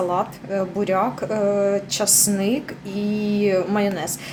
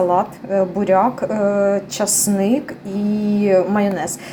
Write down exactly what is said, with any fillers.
салат, буряк, часник і майонез.